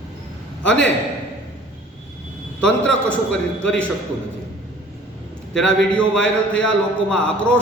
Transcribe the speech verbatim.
અને તંત્ર કશું કરી કરી શકતું નથી. તેના વિડીયો વાયરલ થયા, લોકોમાં આક્રોશ